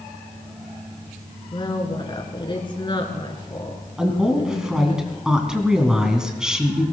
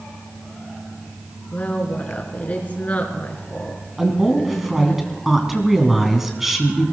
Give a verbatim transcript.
Well, what of it? It's not my fault. An old fright ought to realize she